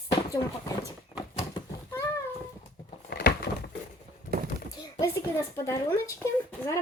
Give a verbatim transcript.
Стопчемо пакетик. Ось такі у нас подаруночки. Зараз